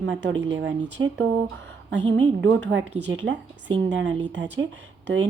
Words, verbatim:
માં તળી લેવાની છે। તો અહીં મેં દોઢ વાટકી જેટલા સિંગદાણા લીધા છે, તો એ